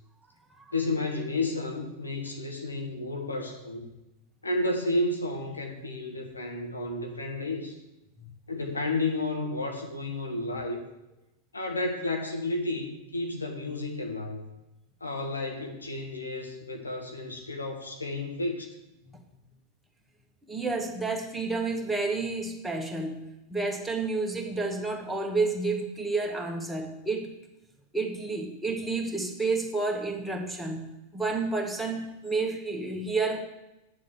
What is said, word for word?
This imagination makes listening more personal, and the same song can feel different on different days, and depending on what's going on in life. Uh, that flexibility keeps the music alive, uh, like it changes with us instead of staying fixed. Yes, that freedom is very special. Western music does not always give clear answer. It it le- it leaves space for interruption. One person may he- hear